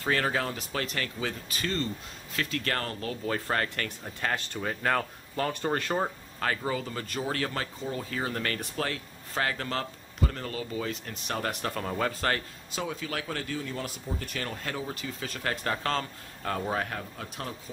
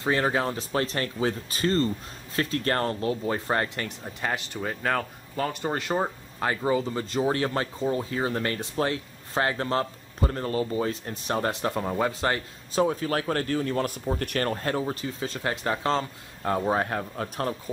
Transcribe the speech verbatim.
three hundred gallon display tank with two fifty gallon lowboy frag tanks attached to it. Now, long story short, I grow the majority of my coral here in the main display, frag them up, put them in the lowboys, and sell that stuff on my website. So if you like what I do and you want to support the channel, head over to fish f x dot com uh, where I have a ton of coral